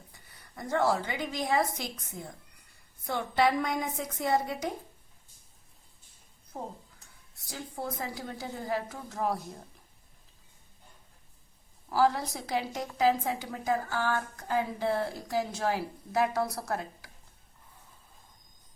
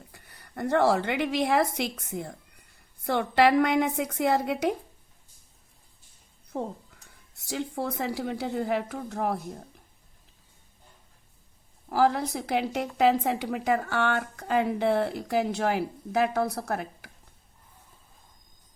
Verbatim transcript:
ಅಂದ್ರೆ already we have six here. So ten minus six you are getting four. Still four centimeter you have to draw here. Or else you can take ten centimeter arc and uh, you can join. That also correct.